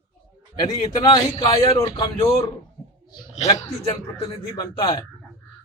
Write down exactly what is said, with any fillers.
यानी इतना ही कायर और कमजोर व्यक्ति जनप्रतिनिधि बनता है